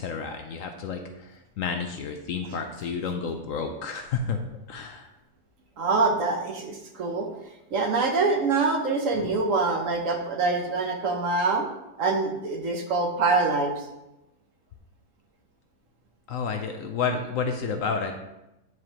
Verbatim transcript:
cetera. And you have to like manage your theme park so you don't go broke. Oh, that is is cool. Yeah, neither now there's a new one like a, that is gonna come out, and it is called Paralives. Oh, I did. What what is it about? I